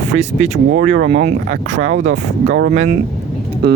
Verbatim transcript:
free speech warrior among a crowd of government